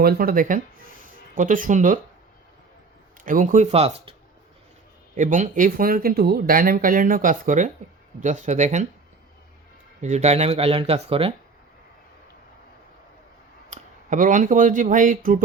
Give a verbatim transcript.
Mobile ফোনটা দেখেন কত সুন্দর এবং খুবই ফাস্ট, এবং এই ফোনের কিন্তু ডাইনামিক আইল্যান্ডও কাজ করে। জাস্ট দেখেন এই যে ডাইনামিক আইল্যান্ড কাজ করে। আবার অনেকে বলে যে ভাই ট্রু